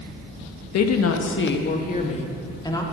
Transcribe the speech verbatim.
They did not see or hear me, and I